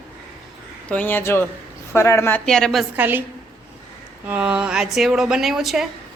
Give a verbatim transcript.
તો અહીંયા જો ફરાળમાં અત્યારે બસ ખાલી આ ચેવડો બનાવ્યો છે